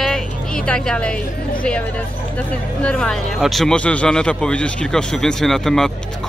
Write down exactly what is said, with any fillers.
I tak dalej żyjemy też dosyć normalnie. A czy może Żaneta powiedzieć kilka słów więcej na temat